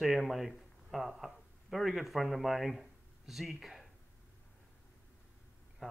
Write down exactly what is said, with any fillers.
saying my uh, very good friend of mine, Zeke,